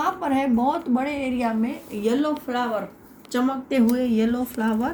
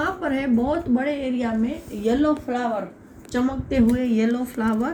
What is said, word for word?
यहाँ पर है बहुत बड़े एरिया में येलो फ्लावर, चमकते हुए येलो फ्लावर